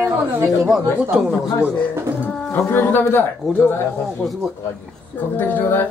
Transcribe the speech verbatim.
おっちゃんもなんかすごいわ。角焼き食べたい。これすごい。角的ちょうだい。